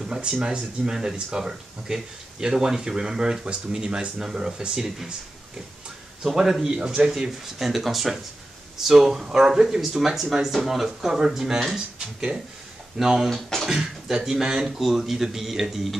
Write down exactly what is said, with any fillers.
maximize the demand that is covered. Okay. The other one, if you remember, it was to minimize the number of facilities. Okay. So what are the objectives and the constraints? So our objective is to maximize the amount of covered demand. Okay. Now that demand could either be at the